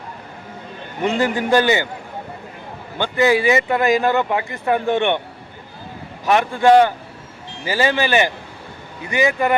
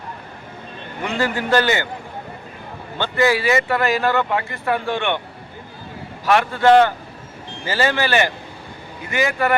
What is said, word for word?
ಮುಂದಿನ ದಿನದಲ್ಲಿ ಮತ್ತೆ ಇದೇ ಥರ ಏನಾರೋ ಪಾಕಿಸ್ತಾನದವರು ಭಾರತದ ನೆಲೆ ಮೇಲೆ ಇದೇ ಥರ